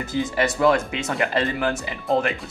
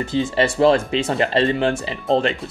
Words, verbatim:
as well as based on their elements and all that good